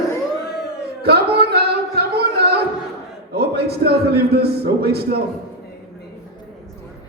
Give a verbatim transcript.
Come on now, come on now. Op uitstel, geliefdes, op uitstel.